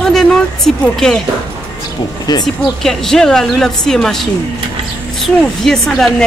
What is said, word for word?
On est non petit poker. Petit poker. Petit poker. Gérald, il a pris machine. Son vieux sandal